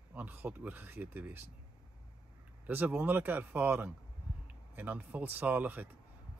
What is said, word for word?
aan God oorgegee te wees nie. Dis 'n wonderlike ervaring en dan vol saligheid